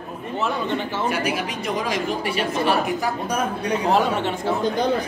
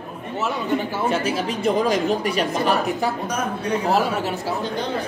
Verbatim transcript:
Wala magana kaon. Sa ating video ko na kay sulti siya mahal kita. Wala magana kaon.